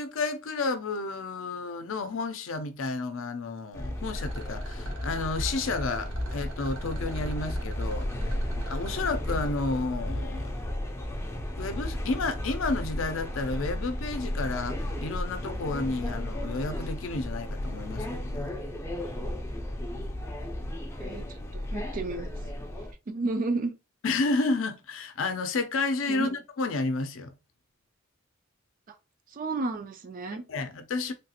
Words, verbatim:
球界クラブの本社みたいのが、あの本社というかあの支社が、えー、と東京にありますけど、あおそらくあのウェブ 今, 今の時代だったらウェブページからいろんなところにあの予約できるんじゃないかと思いますね。やってみます。あの世界中いろんなところにありますよ。あ、そうなんですね。ね私